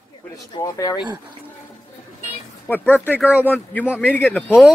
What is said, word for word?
With a strawberry. What birthday girl want you want me to get in the pool?